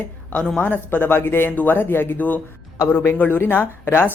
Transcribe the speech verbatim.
ಅನುಮಾನಾಸ್ಪದವಾಗಿದೆ ಎಂದು ವರದಿಯಾಗಿದ್ದು ಅವರು ಬೆಂಗಳೂರಿನ ರಾಸ್